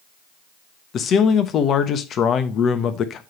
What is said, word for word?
The ceiling of the largest drawing room of the